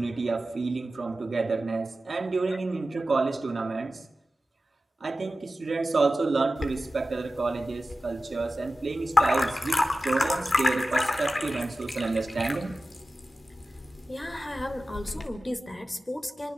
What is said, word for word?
unity, a feeling from togetherness. And during in inter-college tournaments, I think students also learn to respect other colleges, cultures, and playing styles, which broadens their perspective and social understanding. Yeah, I have also noticed that sports can